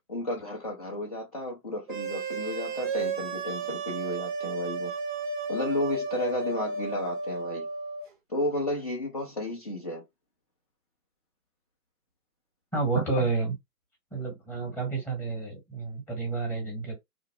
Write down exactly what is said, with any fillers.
उनका घर का घर हो जाता है और पूरा फ्री का फ्री हो जाता है, टेंशन के टेंशन फ्री हो जाते हैं भाई वो। मतलब लोग इस तरह का दिमाग भी लगाते हैं भाई। तो मतलब ये भी बहुत सही चीज है। हाँ वो तो है। मतलब अ, काफी सारे अ, परिवार है जिनके